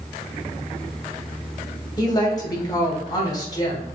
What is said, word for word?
He liked to be called Honest Jim.